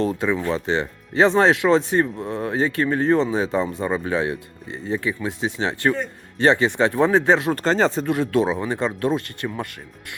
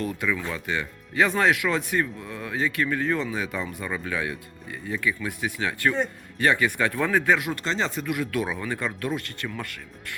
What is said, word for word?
утримувати. Я знаю, що оці, які мільйони там заробляють, яких ми стісняємо. Чи, як і сказати, вони держать коня, це дуже дорого. Вони кажуть, дорожче, ніж машина.